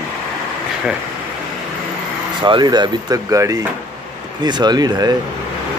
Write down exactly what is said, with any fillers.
Solid है, अभी तक गाड़ी इतनी सॉलिड है।